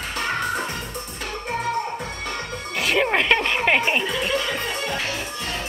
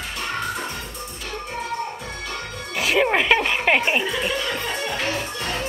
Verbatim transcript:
You were great.